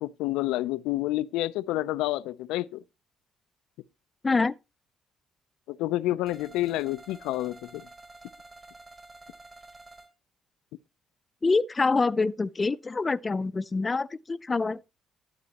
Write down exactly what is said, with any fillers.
খুব সুন্দর লাগছে। তুই বললি কি আছে, তোর একটা দাওয়াত আছে তাই তো? হ্যাঁ। তো তোকে কি ওখানে যেতেই লাগবে? কি খাওয়াবে তোকে? কি খাওয়াবে তোকে? এটা আবার কেমন প্রশ্ন? দাওয়াতে কি খাওয়ার?